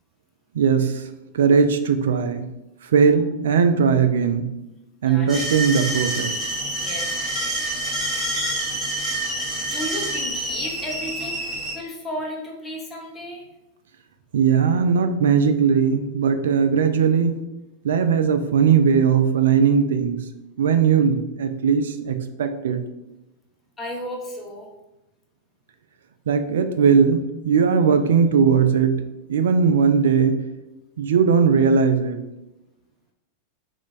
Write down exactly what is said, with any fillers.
Yes, courage to try, fail, and try again, and trusting the process. Yes. Do you believe everything will fall into place someday? Yeah, not magically, but uh, gradually. Life has a funny way of aligning things when you at least expect it. I hope so. Like it will, you are working towards it, even one day you don't realize it.